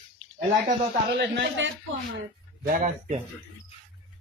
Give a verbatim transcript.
এই লাইটটা দাও, তাহলে নাই ব্যাগ আসছে।